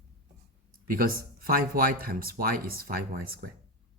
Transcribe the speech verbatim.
because five y times y is five y squared.